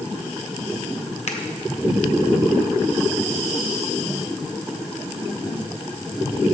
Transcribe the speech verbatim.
(no speech)